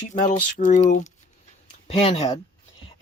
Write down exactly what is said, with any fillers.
sheet metal screw pan head.